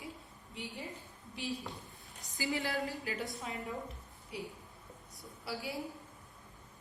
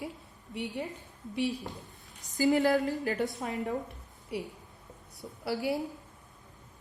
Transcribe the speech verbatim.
Okay, we get B here. Similarly, let us find out A. So again